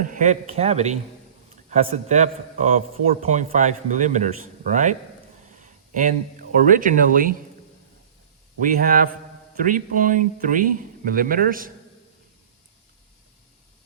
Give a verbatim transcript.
head cavity has a depth of four point five millimeters, right? And originally, we have three point three millimeters